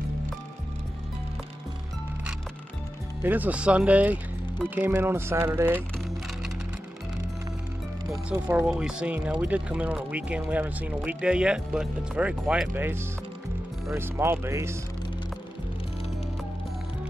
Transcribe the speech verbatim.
It is a Sunday. We came in on a Saturday. But so far what we've seen, now we did come in on a weekend. We haven't seen a weekday yet, but it's a very quiet base. Very small base.